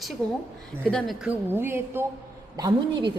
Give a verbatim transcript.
치고 네. 그 다음에 그 위에 또 나뭇잎이